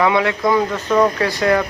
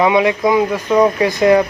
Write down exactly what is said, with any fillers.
अस्सलाम वालेकुम दोस्तों, कैसे आप